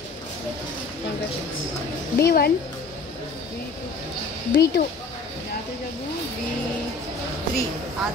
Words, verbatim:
B one. B two. B two. B three.